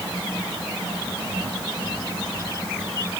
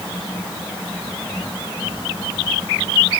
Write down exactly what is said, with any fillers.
(no speech)